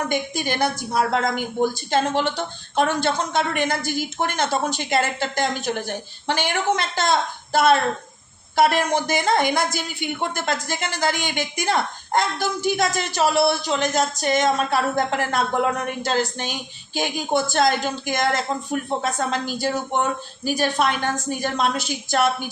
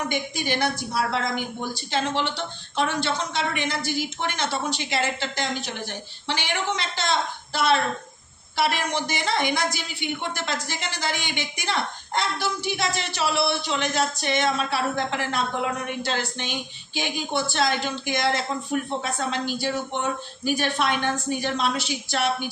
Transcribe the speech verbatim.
ব্যক্তির এনার্জি বারবার আমি বলছি কেন বলো তো, কারণ যখন কারোর এনার্জি রিড করি না তখন সেই ক্যারেক্টারটায় আমি চলে যাই, মানে এরকম একটা তার কার্ডের মধ্যে না এনার্জি আমি ফিল করতে পারছি, যেখানে দাঁড়িয়ে এই ব্যক্তি না একদম ঠিক আছে চলো চলে যাচ্ছে, আমার কারোর ব্যাপারে নাক গলানোর ইন্টারেস্ট নেই, কে কী করছে আই ডোন্ট কেয়ার, এখন ফুল ফোকাস আমার নিজের উপর, নিজের ফাইন্যান্স, নিজের মানসিক চাপ,